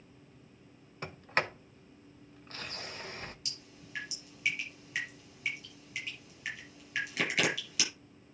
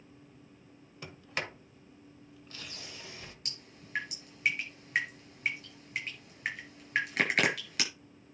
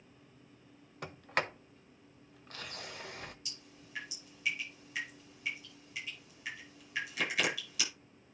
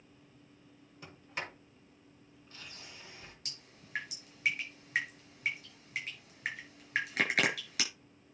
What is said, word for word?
(no speech)